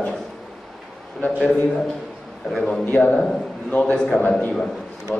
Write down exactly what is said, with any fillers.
Una pérdida redondeada, no descamativa. No